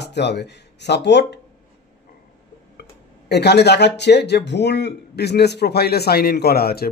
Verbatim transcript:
আসতে হবে। সাপোর্ট এখানে দেখাচ্ছে যে ভুল বিজনেস প্রোফাইলে সাইন ইন করা আছে।